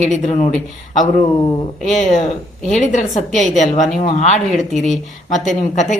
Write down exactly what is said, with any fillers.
ಹೇಳಿದರು ನೋಡಿ. ಅವರು ಹೇಳಿದ್ರಲ್ಲಿ ಸತ್ಯ ಇದೆ ಅಲ್ವಾ, ನೀವು ಹಾಡು ಹೇಳ್ತೀರಿ ಮತ್ತು ನಿಮ್ಮ ಕತೆ